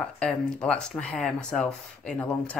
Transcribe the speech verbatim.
um, relaxed my hair myself in a long time.